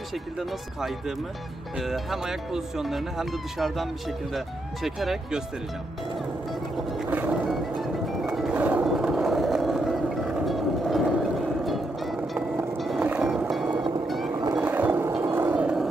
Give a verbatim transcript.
bir şekilde nasıl kaydığımı e, hem ayak pozisyonlarını hem de dışarıdan bir şekilde çekerek göstereceğim.